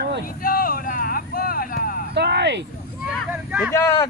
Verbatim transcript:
Hijau dah, apa dah? Tai. Kejar.